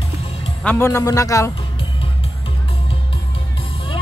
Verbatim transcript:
Ampun, ampun nakal.